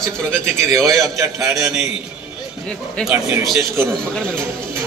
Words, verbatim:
प्रगती केली होय आमच्या ठाण्याने विशेष करून